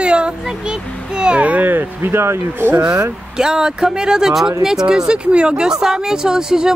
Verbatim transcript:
Evet, bir daha yüksel. Of. Ya kamerada Harika. Çok net gözükmüyor. Göstermeye çalışacağım.